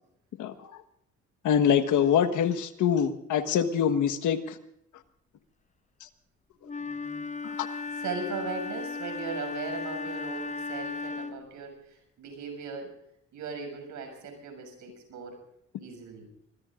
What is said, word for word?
Yeah. And like uh, what helps to accept your mistake? Self awareness, when you're aware about your own self and about your behavior, you are able to accept your mistakes more easily.